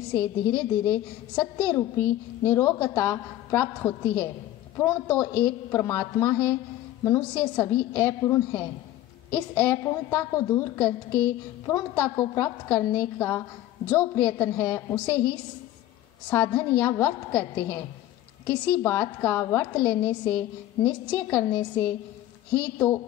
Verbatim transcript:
से धीरे धीरे सत्य रूपी निरोगता प्राप्त होती है। पूर्ण तो एक परमात्मा है, मनुष्य सभी अपूर्ण है। इस अपूर्णता को दूर करके पूर्णता को प्राप्त करने का जो प्रयत्न है उसे ही साधन या व्रत कहते हैं। किसी बात का व्रत लेने से, निश्चय करने से ही तो